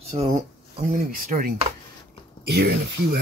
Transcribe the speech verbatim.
So I'm going to be starting here in a few